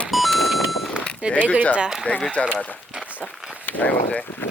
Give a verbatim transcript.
네, 네 글자. 네 글자로 하자. 됐어. 자, 이거 먼저 해.